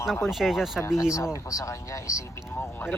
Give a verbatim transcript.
ng konsensya sabihin mo. Sabi ko sa kanya, isipin mo kung ano